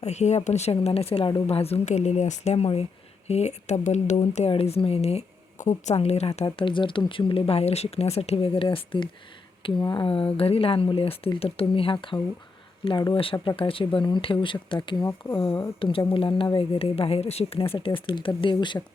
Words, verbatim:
हे आपण शेंगदाण्याचे लाडू भाजून केलेले असल्यामुळे हे तब्बल दोन ते अडीच महिने खूप चांगले राहतात. तर जर तुमची मुले बाहेर शिकण्यासाठी वगैरे असतील किंवा घरी लहान मुले असतील तर तुम्ही हा खाऊ लाडू अशा प्रकारचे बनवून ठेवू शकता किंवा तुमच्या मुलांना वगैरे बाहेर शिकण्यासाठी असतील तर देऊ शकता.